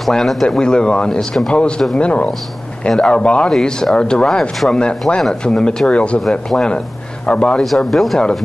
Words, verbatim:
planet that we live on is composed of minerals. And our bodies are derived from that planet, from the materials of that planet. Our bodies are built out of